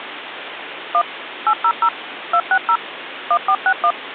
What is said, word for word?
(no speech)